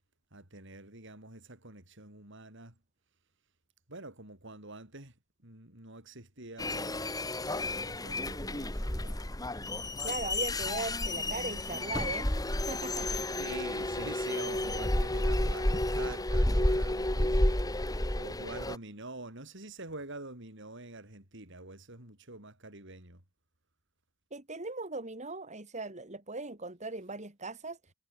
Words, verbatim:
a tener, digamos, esa conexión humana. Bueno, como cuando antes no existía. Marco. Claro, había que darse la cara y charlar, ¿eh? Sí, sí, sí. Jugar dominó. No sé si se juega dominó en Argentina o eso es mucho más caribeño. Eh, tenemos dominó, o sea, lo, lo puedes encontrar en varias casas.